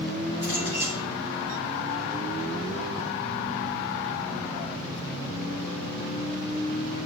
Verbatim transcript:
(no speech)